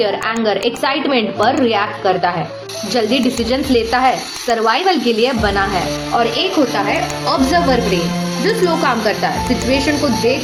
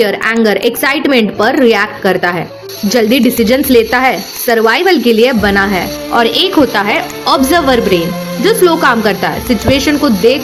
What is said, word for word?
Anger, excitement पर react करता है, जल्दी डिसीजंस लेता है, सर्वाइवल के लिए बना है। और एक होता है ऑब्जर्वर ब्रेन, जो स्लो काम करता है, सिचुएशन को देख